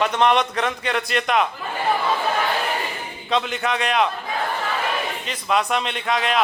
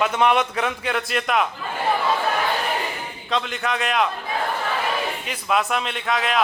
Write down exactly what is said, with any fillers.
पद्मावत ग्रंथ के रचयिता कब लिखा गया? किस भाषा में लिखा गया?